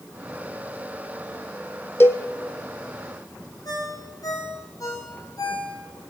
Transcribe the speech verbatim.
(no speech)